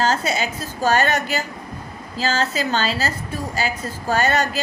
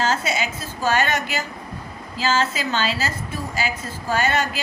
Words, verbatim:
यहाँ से x square आ गया, यहाँ से माइनस टू एक्स स्क्वायर आ गया।